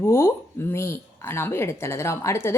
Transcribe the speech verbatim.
பூமி நம்ம எடுத்து எழுதுறோம். அடுத்தது